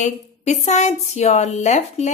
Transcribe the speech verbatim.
Besides your left leg,